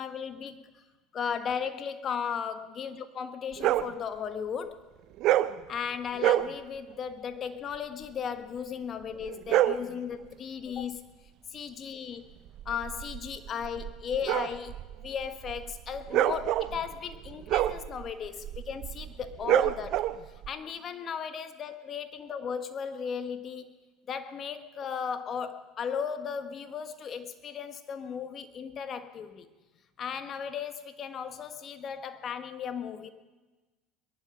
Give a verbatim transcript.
I will be uh, directly co- give the competition for the Hollywood. And I'll agree with the, the technology they are using nowadays. They are using the three Ds, C G, uh, C G I, A I, V F X. Uh, more, it has been increases nowadays. We can see the, all that, and even nowadays they're creating the virtual reality that make uh, or allow the viewers to experience the movie interactively. And nowadays we can also see that a pan India movie